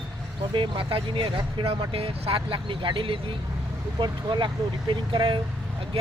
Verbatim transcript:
અમે માતાજીને રથ ફેરવા માટે સાત લાખની ગાડી લીધી, ઉપર છ લાખનું રિપેરિંગ કરાયું,